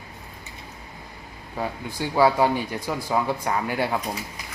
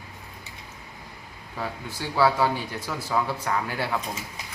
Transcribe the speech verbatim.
ก็รู้สึกว่าตอนนี้จะส้นสองกับสามเลยได้ครับผม